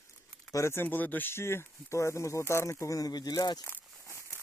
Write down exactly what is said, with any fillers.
Перед цим були дощі, то я думаю, золотарник повинен виділяти.